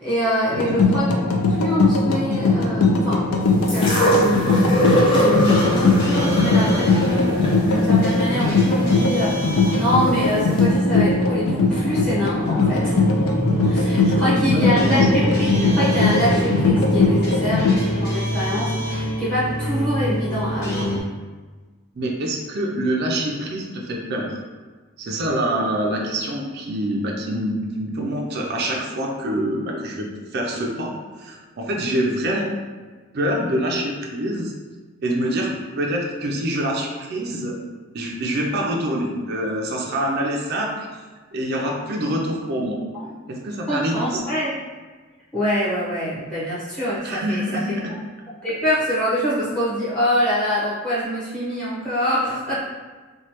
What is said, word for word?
Et, euh, et je crois que plus on se met, euh, enfin, de certaine manière, on se dit euh, non, mais euh, cette fois-ci ça va être pour les tout, plus c'est nimp en fait. Je crois qu'il y a un lâcher prise, je crois qu'il y a un lâcher prise qui est nécessaire dans l'expérience, qui n'est pas toujours évident à avoir. Mais est-ce que le lâcher prise te fait peur? C'est ça la, la question qui, bah, qui, me qui me tourmente à chaque fois que, bah, que je vais faire ce pas. En fait, j'ai vraiment peur de lâcher prise et de me dire peut-être que si je lâche prise, je, je vais pas retourner. Euh, ça sera un aller simple et il y aura plus de retour pour moi. Est-ce que ça Je t'arrive comprends, aussi? ouais. Ouais, ouais, ouais, ben, bien sûr, ça fait, ça fait monter peur ce genre de choses parce qu'on se dit oh là là, dans quoi je me suis mis encore